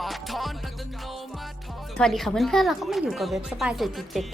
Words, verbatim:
สวัสดีค่ะเพื่อนๆเราก็มาอยู่กับเว็บสปายเจ็ดจุดเจ็ด